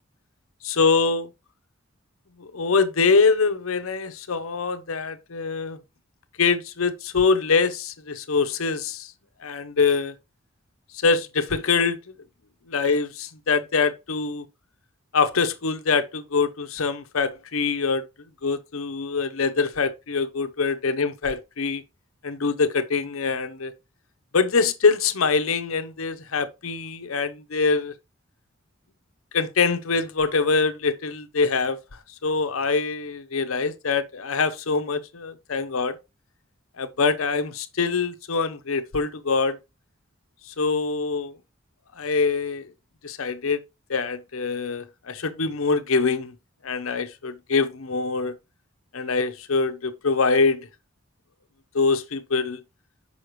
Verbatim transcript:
So over there, when I saw that uh, kids with so less resources and uh, such difficult lives that they had to, after school, they had to go to some factory or to go to a leather factory or go to a denim factory and do the cutting, and but they're still smiling and they're happy and they're content with whatever little they have. So I realized that I have so much, uh, thank God, uh, but I'm still so ungrateful to God. So I decided that uh, I should be more giving and I should give more and I should provide those people